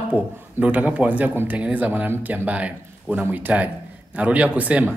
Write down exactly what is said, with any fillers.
Hapo ndio utakapoanzia kumtengeneza mwanamke ambaye unamhitaji. Narudia kusema